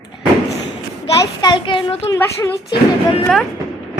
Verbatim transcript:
guys কালকে নতুন বাসা নিচ্ছি সেজন্য